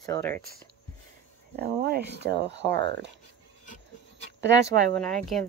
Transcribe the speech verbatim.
filtered. The water's still hard. But that's why when I give